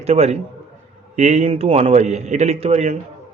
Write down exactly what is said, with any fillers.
লিখতে পারি এ into one by এ, এটা লিখতে পারি আমি।